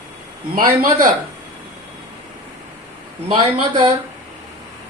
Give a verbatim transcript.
My mother. My mother.